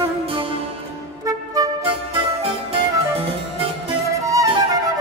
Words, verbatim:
(no speech)